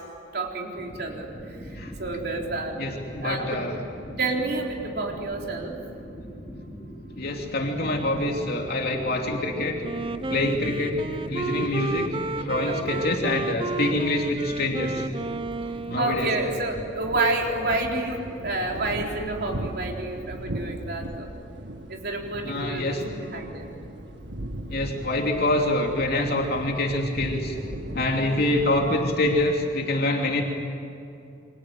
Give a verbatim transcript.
talking to each other. So there's that. Yes, but And uh, tell me a bit about yourself. yes, coming to my hobbies, uh, I like watching cricket, playing cricket, listening music, drawing sketches, and uh, speak English with strangers nowadays. Okay, so uh, why why do you uh, why is it a hobby? Why do you prefer doing that though? Is there a Uh, particular yes, reason behind it? yes. Why? Because uh, to enhance our communication skills, and if we talk with strangers, we can learn many